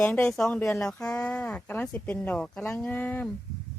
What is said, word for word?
แดงได้สองเดือนแล้วค่ะกำลังสิเป็นดอกกำลังงาม